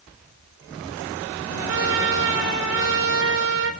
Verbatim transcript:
(no speech)